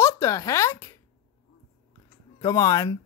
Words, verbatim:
What the heck? Come on.